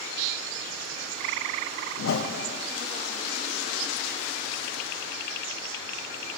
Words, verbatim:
(no speech)